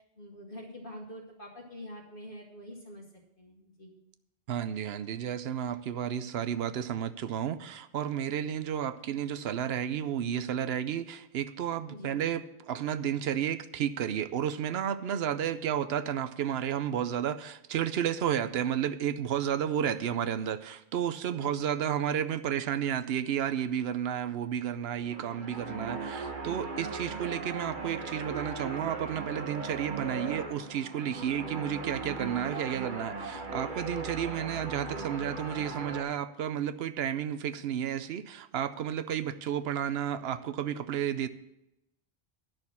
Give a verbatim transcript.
उम, घर की भाग-दौड़ तो पापा के ही हाथ में है, तो वही समझ सकते हैं। जी। हाँ जी, हाँ जी। जैसे मैं आपकी बारी सारी बातें समझ चुका हूँ और मेरे लिए जो आपके लिए जो सलाह रहेगी वो ये सलाह रहेगी, एक तो आप जी। पहले अपना दिनचर्या एक ठीक करिए और उसमें ना आप ना ज़्यादा क्या होता है तनाव के मारे हम बहुत ज़्यादा चिड़चिड़े से हो जाते हैं, मतलब एक बहुत ज़्यादा वो रहती है हमारे अंदर। तो उससे बहुत ज़्यादा हमारे में परेशानी आती है कि यार ये भी करना है, वो भी करना है, ये काम भी करना है। तो इस चीज़ को लेके मैं आपको एक चीज़ बताना चाहूँगा, आप अपना पहले दिनचर्या बनाइए, उस चीज़ को लिखिए कि मुझे क्या-क्या करना है, क्या-क्या करना है। आपका दिनचर्या मैंने जहाँ तक समझा है तो मुझे ये समझ आया आपका मतलब कोई टाइमिंग फिक्स नहीं है ऐसी। आपका मतलब कई बच्चों को पढ़ाना, आपको कभी कपड़े दे